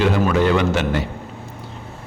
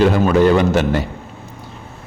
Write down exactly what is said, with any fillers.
അനുഗ്രഹമുടയവൻ തന്നെ.